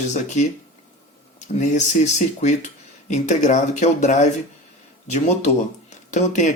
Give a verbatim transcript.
aqui nesse circuito integrado, que é o drive de motor. Então eu tenho